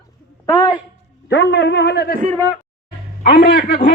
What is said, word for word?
তাই জঙ্গলমহলে বেশিরভাগ আমরা একটা